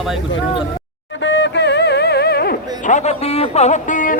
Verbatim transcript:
Waheguru ji Ki Fateh.